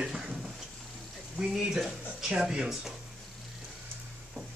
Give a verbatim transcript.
We need champions.